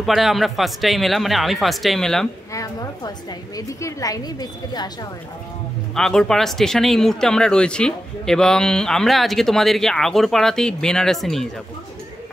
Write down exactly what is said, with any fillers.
পাড়ে আমরা first time এলাম, মানে আমি ফার্স্ট টাইম এলাম। হ্যাঁ আমারও ফার্স্ট টাইম, এদিকের লাইনেই বেসিক্যালি আসা হয় না। আগরপাড়া স্টেশনে এই মুহূর্তে আমরা রয়েছি এবং আমরা আজকে তোমাদেরকে আগরপাড়াতেই বেনারসে নিয়ে যাব।